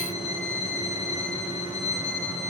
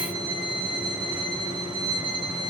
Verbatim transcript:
(no speech)